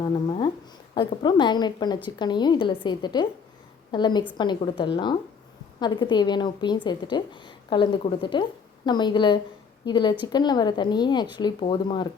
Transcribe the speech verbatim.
நம்ம அதுக்கப்புறம் மேக்னேட் பண்ண சிக்கனையும் இதில் சேர்த்துட்டு நல்லா மிக்ஸ் பண்ணி கொடுத்துடலாம். அதுக்கு தேவையான உப்பையும் சேர்த்துட்டு கலந்து கொடுத்துட்டு நம்ம இதில் இதில் சிக்கனில் வர தண்ணியே ஆக்சுவலி போதுமாக இருக்குது.